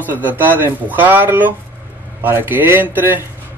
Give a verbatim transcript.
Vamos a tratar de empujarlo para que entre.